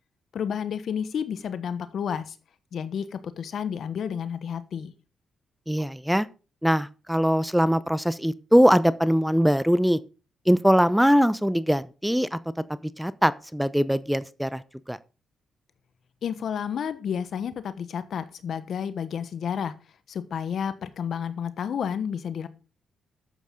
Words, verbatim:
Perubahan definisi bisa berdampak luas, jadi keputusan diambil dengan hati-hati. Iya ya. Nah, kalau selama proses itu ada penemuan baru nih, info lama langsung diganti atau tetap dicatat sebagai bagian sejarah juga? Info lama biasanya tetap dicatat sebagai bagian sejarah, supaya perkembangan pengetahuan bisa